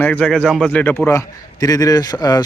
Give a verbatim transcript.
এক জায়গায় জাম বাজলে এটা পুরা ধীরে ধীরে